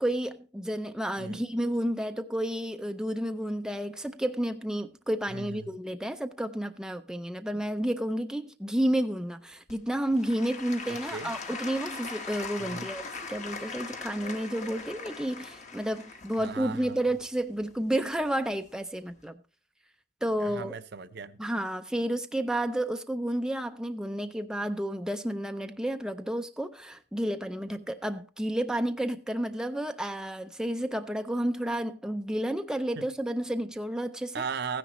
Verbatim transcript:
कोई जने अ, हुँ, घी में गूँथता है तो कोई अ, दूध में गूँथता है, सबकी अपनी-अपनी, कोई पानी में भी हुँ, गूँथ लेता है, सबका अपना-अपना ओपिनियन है। पर मैं ये कहूँगी कि घी में गूँथना, जितना हम घी में गूँथते हैं ना ओके। अ, उतनी वो फुफु अ, वो बनती है, क्या बोलते हैं कि जो खाने में जो बोलते हैं ना कि मतलब बहुत हाँ, टूटने हाँ। पर अच्छे से बिल्कुल बिरखरवा टाइप ऐसे मतलब। हाँ, हाँ, मैं तो समझ गया। हाँ, फिर उसके बाद उसको गूँध लिया आपने, गूँधने के बाद दो दस पंद्रह मिनट के लिए आप रख दो उसको गीले पानी में ढककर। अब गीले पानी का ढक्कन मतलब अ, सही से कपड़ा को हम थोड़ा गीला नहीं कर लेते, उसके बाद उसे निचोड़ लो अच्छे से। हाँ, हाँ।